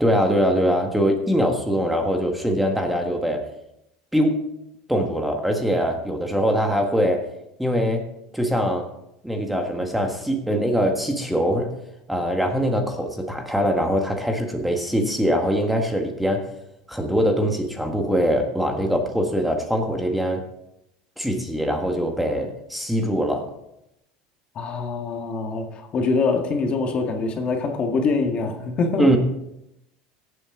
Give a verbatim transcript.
对啊，对啊，对啊，就一秒速动，然后就瞬间大家就被 biu 冻住了，而且有的时候它还会因为就像那个叫什么，像吸呃那个气球，呃，然后那个口子打开了，然后它开始准备泄气，然后应该是里边很多的东西全部会往这个破碎的窗口这边聚集，然后就被吸住了。啊，我觉得听你这么说，感觉像在看恐怖电影啊。嗯。